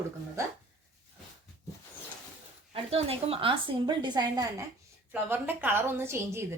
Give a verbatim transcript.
കൊടുക്കുന്നത്. അടുത്ത് വന്നേക്കും ആ സിമ്പിൾ ഡിസൈൻ്റെ തന്നെ ഫ്ലവറിൻ്റെ കളർ ഒന്ന് ചേഞ്ച് ചെയ്തിട്ട്